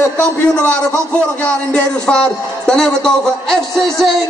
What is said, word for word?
kampioenen waren van vorig jaar in Dedemsvaart. Dan hebben we het over F C C